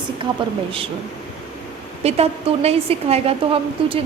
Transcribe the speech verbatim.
सिखा परमेश्वर। पिता तू नहीं सिखाएगा तो हम तुझे